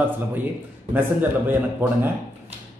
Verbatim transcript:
பாக்ஸில் போய் மெசஞ்சரில் போய் எனக்கு போடுங்க.